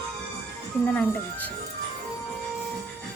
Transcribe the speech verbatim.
కింద అంటే వచ్చు.